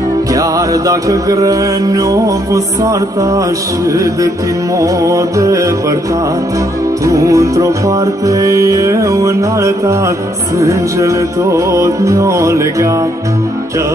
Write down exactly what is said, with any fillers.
Chiar dacă greu cu soarta și de tine m-o depărtat, tu într-o parte, eu în alta, sângele tot mi-o legat.